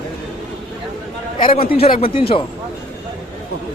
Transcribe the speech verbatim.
রাখবেন তিনশো রাখবেন তিনশো